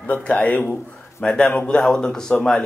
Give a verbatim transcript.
dadka ayagu maadaama gudaha wadanka Soomaaliya